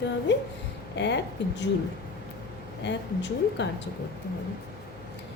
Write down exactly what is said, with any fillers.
করতে হবে এক জুল এক জুল কার্য করতে হবে।